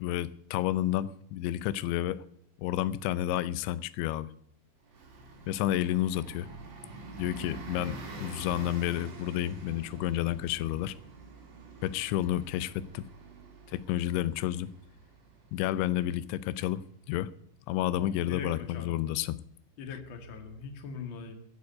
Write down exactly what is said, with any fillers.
Böyle tavanından bir delik açılıyor ve oradan bir tane daha insan çıkıyor abi. Ve sana elini uzatıyor. Diyor ki ben uzun zamandan beri buradayım. Beni çok önceden kaçırdılar. Kaçış yolunu keşfettim. Teknolojilerini çözdüm. Gel benimle birlikte kaçalım diyor. Ama adamı geride Direkt bırakmak kaçardım. zorundasın. Direkt kaçardım. Hiç umurumda değil.